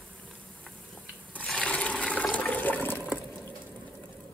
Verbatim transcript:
(no speech)